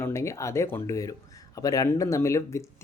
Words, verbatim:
ഉണ്ടെങ്കിൽ അതേ കൊണ്ടുവരൂ. അപ്പോൾ രണ്ടും തമ്മിൽ